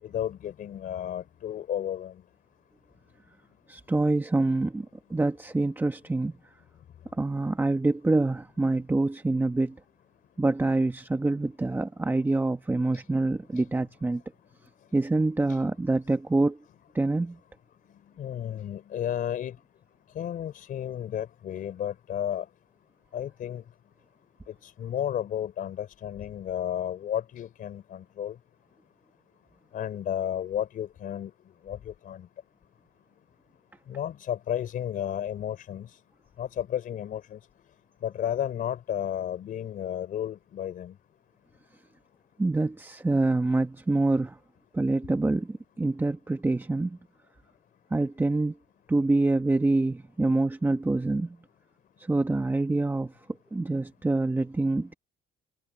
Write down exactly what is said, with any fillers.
without getting uh, too overwhelmed. Stoicism, that's interesting. Uh, I've dipped uh, my toes in a bit, but I struggle with the idea of emotional detachment. Isn't uh, that a core tenet? Hmm, yeah, it can seem that way, but uh, I think it's more about understanding uh, what you can control and uh, what you can, what you can't. Not surprising uh, emotions, not suppressing emotions, but rather not uh, being uh, ruled by them. That's a much more palatable interpretation. I tend to be a very emotional person, so the idea of just uh, letting